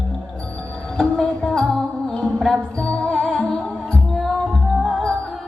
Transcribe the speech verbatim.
ไม่ต้องปรับแสงเงา